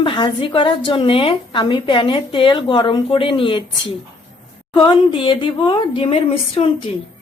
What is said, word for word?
ভাজি করার জন্যে আমি প্যানে তেল গরম করে নিয়েছি। এখন দিয়ে দিব ডিমের মিশ্রণটি।